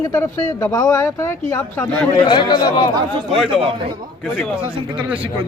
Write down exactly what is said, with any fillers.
की तरफ से दबाव आया था कि आप शादी कोई दबाव नहीं, किसी प्रशासन की तरफ से